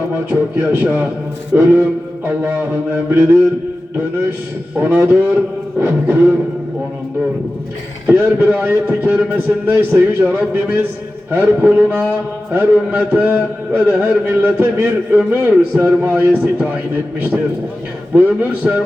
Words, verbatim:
Ama çok yaşa. Ölüm Allah'ın emridir. Dönüş O'nadır. Hüküm O'nundur. Diğer bir ayet-i kerimesinde ise Yüce Rabbimiz her kuluna, her ümmete ve de her millete bir ömür sermayesi tayin etmiştir. Bu ömür sermayesi